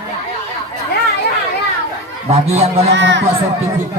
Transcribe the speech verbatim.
Bagi yang belum membuat sertifikat